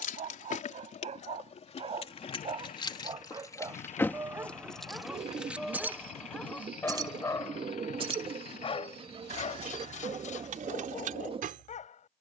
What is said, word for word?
(no speech)